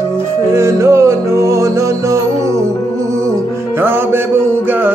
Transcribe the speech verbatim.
No, no, no, no.